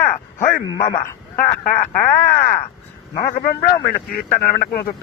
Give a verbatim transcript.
Hi, mama! Ha, ha, ha! Mga kabambro, may nakita na naman ako ng